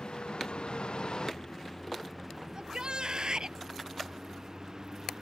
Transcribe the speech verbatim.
(no speech)